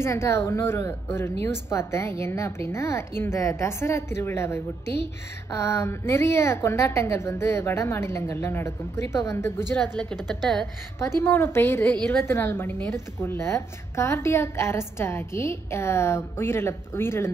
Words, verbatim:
ரீசெண்டாக இன்னொரு ஒரு நியூஸ் பார்த்தேன். என்ன அப்படின்னா, இந்த தசரா திருவிழாவை ஒட்டி நிறைய கொண்டாட்டங்கள் வந்து வட மாநிலங்களில் நடக்கும். குறிப்பாக வந்து குஜராத்தில் கிட்டத்தட்ட பதிமூணு பேர் இருபத்தி நாலு மணி நேரத்துக்குள்ள கார்டியாக் அரெஸ்ட் ஆகி உயிரிழப்பு உயிரிழந்து